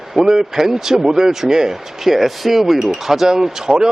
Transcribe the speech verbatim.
오늘 벤츠 모델 중에 특히 에스유브이로 가장 저렴